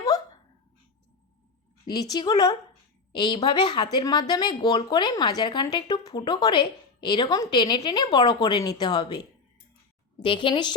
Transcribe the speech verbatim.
লিচিগুলোর এইভাবে হাতের মাধ্যমে গোল করে মাঝারখানটা একটু ফুটো করে এরকম টেনে টেনে বড় করে নিতে হবে। দেখে নিশ্চয়